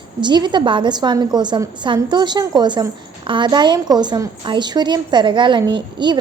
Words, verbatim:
జీవిత భాగస్వామి కోసం, సంతోషం కోసం, ఆదాయం కోసం, ఐశ్వర్యం పెరగాలని ఈ